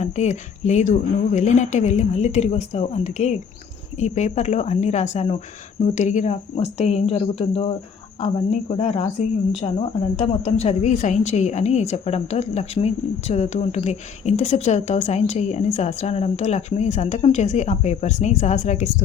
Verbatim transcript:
అంటే లేదు, నువ్వు వెళ్ళినట్టే వెళ్ళి మళ్ళీ తిరిగి వస్తావు, అందుకే ఈ పేపర్లో అన్నీ రాశాను, నువ్వు తిరిగి రా వస్తే ఏం జరుగుతుందో అవన్నీ కూడా రాసి ఉంచాను, అదంతా మొత్తం చదివి సైన్ చేయి అని చెప్పడంతో లక్ష్మి చదువుతూ ఉంటుంది. ఇంతసేపు చదువుతావు, సైన్ చేయి అని సహస్ర అనడంతో లక్ష్మి సంతకం చేసి ఆ పేపర్స్ని సహస్రకి ఇస్తుంది.